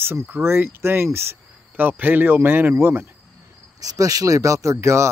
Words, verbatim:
some great things about Paleo man and woman, especially about their God.